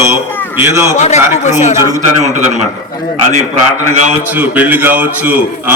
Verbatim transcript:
ఏదో ఒక కార్యక్రమం జరుగుతూనే ఉంటది అనమాట. అది ప్రార్థన కావచ్చు, పెళ్లి కావచ్చు,